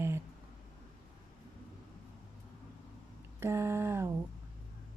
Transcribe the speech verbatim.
ด เก้า